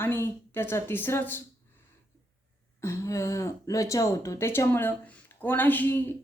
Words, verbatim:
आणि त्याचा तिसराच लचाव होतो. त्याच्यामुळं कोणाशी